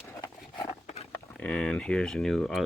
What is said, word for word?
And here's your new